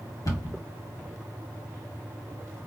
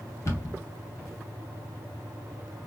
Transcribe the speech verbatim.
(no speech)